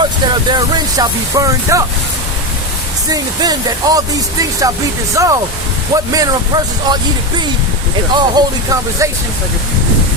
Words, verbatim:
that are therein shall be burned up. Seeing then that all these things shall be dissolved, what manner of persons ought ye to be in all holy conversations?